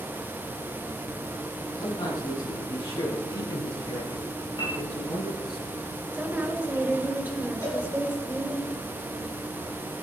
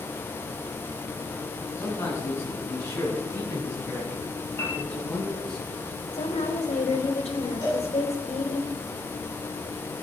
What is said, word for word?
Sometimes Lucy could be sure that deep in his character was wonders. Some hours later he returned, his face beaming